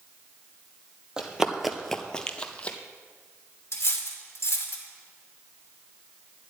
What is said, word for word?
(no speech)